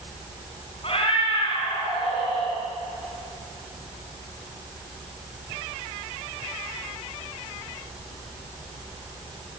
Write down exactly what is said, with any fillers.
(no speech)